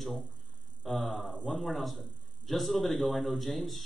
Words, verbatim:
Uh, one more announcement. Just a little bit ago, I know James